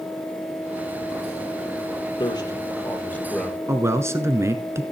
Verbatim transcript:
Oh well, said the mate.